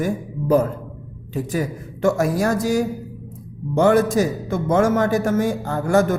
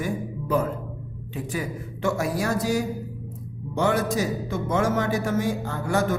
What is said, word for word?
બળ, ઠીક છે। તો અહીંયા જે બળ છે તો બળ માટે તમે આગલા